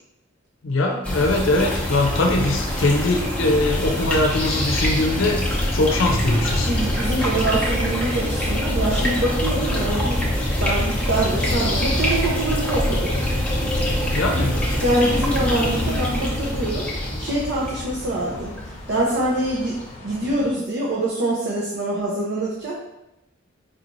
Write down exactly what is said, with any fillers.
Ya evet evet. Ya, tabii biz kendi e, okul hayatımızı düşündüğümde çok şanslıymışız. Bizim üniversitelerini de düşünüyoruz. Ya şimdi bakıyoruz. Ben yani bizim zamanımızda kampüste okuyorduk. Şey tartışması vardı. Dershaneye gidiyoruz diye, o da son sene sınava hazırlanırken